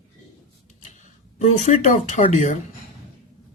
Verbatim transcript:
Profit of third year